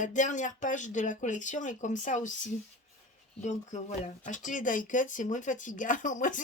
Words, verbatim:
La dernière page de la collection est comme ça aussi. Donc euh, voilà, acheter les die-cuts, c'est moins fatigant, moins